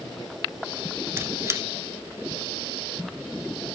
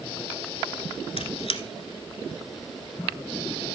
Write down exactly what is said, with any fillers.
(no speech)